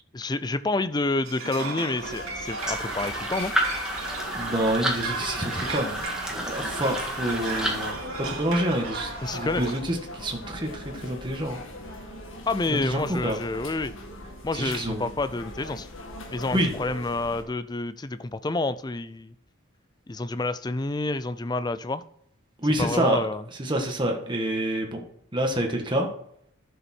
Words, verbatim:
J'ai pas envie de, de calomnier, mais c'est un peu pareil tout le temps, non? Non, il y a des autistes qui sont très calmes. Enfin, faut pas se mélanger, hein. Il y a des, des autistes qui sont très très très intelligents. Ah, mais moi je, je. Oui, oui. Moi je, je ne parle pas d'intelligence. Ils ont oui. un petit problème euh, de, de, de comportement. Ils, ils ont du mal à se tenir, ils ont du mal à. Tu vois? Oui, c'est ça, c'est ça, c'est ça. Et bon, là ça a été le cas.